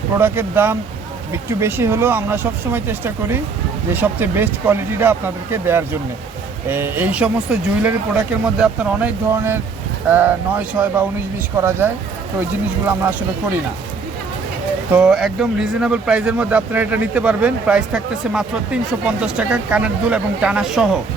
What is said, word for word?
প্রোডাক্টের দাম একটু বেশি হলেও আমরা সবসময় চেষ্টা করি যে সবচেয়ে বেস্ট কোয়ালিটিটা আপনাদেরকে দেওয়ার জন্যে। এই সমস্ত জুয়েলারি প্রোডাক্টের মধ্যে আপনার অনেক ধরনের নয় ছয় বা উনিশ বিশ করা যায়, তো ওই জিনিসগুলো আমরা আসলে করি না। তো একদম রিজনেবল প্রাইসের মধ্যে আপনারা এটা নিতে পারবেন। প্রাইস থাকতেছে মাত্র তিনশো পঞ্চাশ টাকা, কানের দুল এবং টানা সহ।